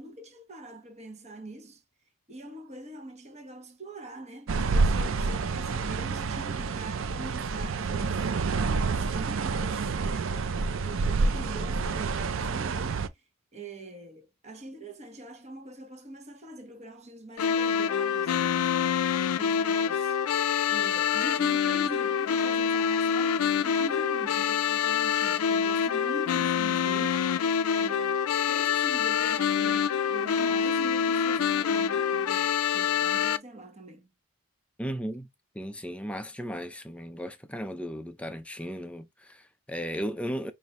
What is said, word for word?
nunca tinha parado para pensar nisso. E é uma coisa realmente que é legal de explorar, né? Porque você, você percebeu esse tipo de é, achei interessante. Eu acho que é uma coisa que eu posso começar a fazer, procurar uns filmes mais legais. Uhum. Sim, sim, é massa demais também. Gosto pra caramba do, do Tarantino. É, eu, eu não,